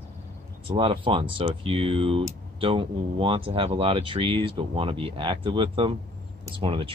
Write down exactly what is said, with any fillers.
It's a lot of fun. So if you don't want to have a lot of trees but want to be active with them, it's one of the